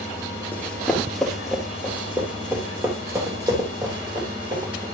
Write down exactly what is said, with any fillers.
(no speech)